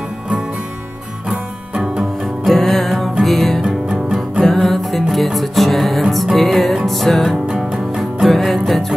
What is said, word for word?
Down here, nothing gets a chance. It's a threat that's